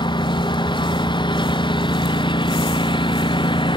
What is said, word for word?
(no speech)